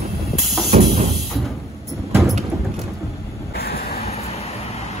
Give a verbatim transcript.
(no speech)